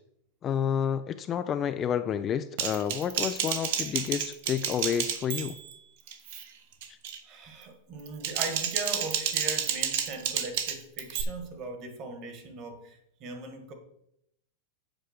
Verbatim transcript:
Uh, it's not on my ever-growing list. Uh, what was one of the biggest takeaways for you? Mm, the idea of shared myths and collective fictions about the foundation of human